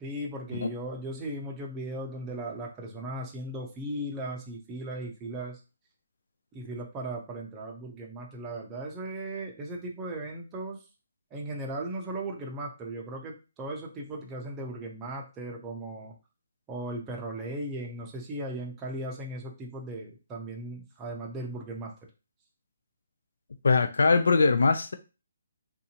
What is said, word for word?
Sí, porque ¿no? yo, yo sí vi muchos videos donde la- las personas haciendo filas y filas y filas y filas para, para entrar al Burger Master. La verdad, eso es- ese tipo de eventos, en general, no solo Burger Master, yo creo que todos esos tipos que hacen de Burger Master, como o el Perro Legend, no sé si allá en Cali hacen esos tipos de, también, además del Burger Master. Pues acá el Burger Master.